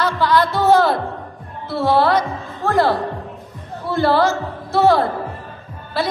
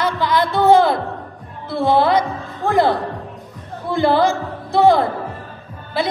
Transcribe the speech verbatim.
Paa tuhod. Tuhod, ulo. Ulo, tuhod.